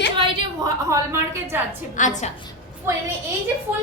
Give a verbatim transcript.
হলমার্কে যাচ্ছে। আচ্ছা, এই যে ফুল